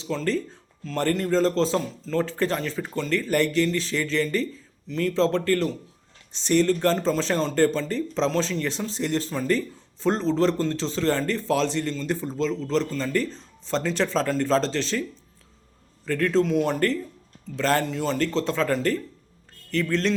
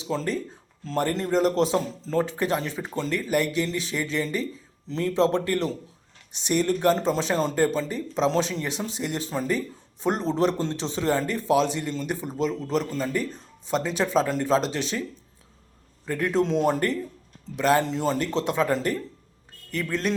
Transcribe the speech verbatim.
చేసుకోండి. మరిన్ని వీడియోల కోసం నోటిఫికేషన్ ఆన్ చేసి పెట్టుకోండి. లైక్ చేయండి, షేర్ చేయండి. మీ ప్రాపర్టీలు సేల్కి కానీ ప్రమోషన్గా ఉంటే చెప్పండి, ప్రమోషన్ చేస్తాం, సేల్ చేస్తామండి. ఫుల్ వుడ్ వర్క్ ఉంది, చూస్తారు కదండి. ఫాల్ సీలింగ్ ఉంది, ఫుల్ వుడ్ వర్క్ ఉందండి. ఫర్నిచర్ ఫ్లాట్ అండి. ఫ్లాట్ వచ్చేసి రెడీ టు మూవ్ అండి, బ్రాండ్ న్యూ అండి, కొత్త ఫ్లాట్ అండి. ఈ బిల్డింగ్